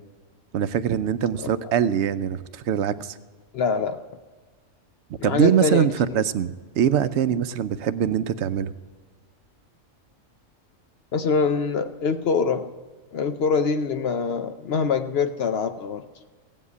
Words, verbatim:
وانا فاكر ان انت مستواك قل، يعني انا كنت فاكر العكس. لا لا، طب دي حاجات تانية مثلا في كتير. الرسم ايه بقى تاني مثلا بتحب ان انت تعمله؟ مثلا الكورة، الكورة دي اللي ما مهما كبرت ألعبها برضه.